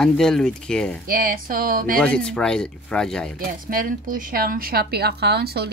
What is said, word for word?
Handle with care. Yeah, so because meron, it's fragile. Yes, meron po siyang Shopee account. So